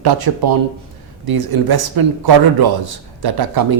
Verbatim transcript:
touch upon these investment corridors that are coming